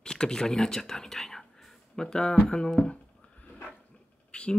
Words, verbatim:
ピッカピカになっちゃったみたいな。またあのピン